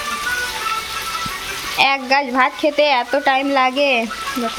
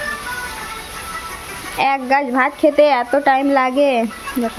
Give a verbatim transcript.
এক গাছ ভাত খেতে এত টাইম লাগে।